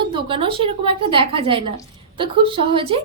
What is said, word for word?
দোকানেও সেরকম একটা দেখা যায় না, তো খুব সহজে